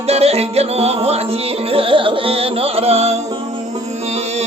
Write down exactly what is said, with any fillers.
دري قلوه وعني نعرة